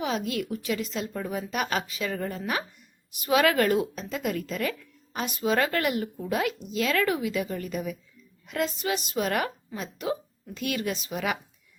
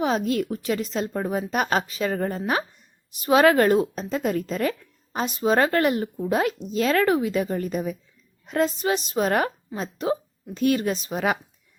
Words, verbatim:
ವಾಗಿ ಉಚ್ಚರಿಸಲ್ಪಡುವಂತ ಅಕ್ಷರಗಳನ್ನ ಸ್ವರಗಳು ಅಂತ ಕರೀತಾರೆ. ಆ ಸ್ವರಗಳಲ್ಲೂ ಕೂಡ ಎರಡು ವಿಧಗಳಿದಾವೆ, ಹ್ರಸ್ವ ಸ್ವರ ಮತ್ತು ದೀರ್ಘ ಸ್ವರ.